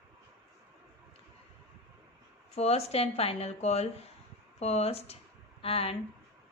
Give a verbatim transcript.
First and final call. First and